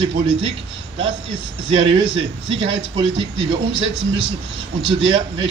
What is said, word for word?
Politik, das ist seriöse Sicherheitspolitik, die wir umsetzen müssen, und zu der möchte